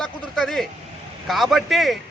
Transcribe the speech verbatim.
కుదురుతుంది. కాబట్టి